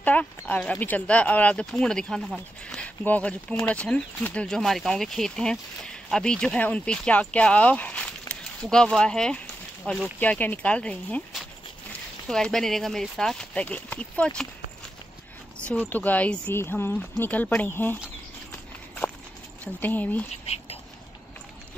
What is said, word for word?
और अभी चलता है। और आप तो पूर्ण दिखाना हमारे गांव का जो पूर्ण छन मतलब जो हमारे गांव के खेत हैं अभी जो है उन पे क्या क्या उगा हुआ है और लोग क्या क्या निकाल रहे हैं। तो गाइस बने रहेगा मेरे साथ कीप वॉचिंग। सो तो गाइस ये हम निकल पड़े हैं, चलते हैं अभी।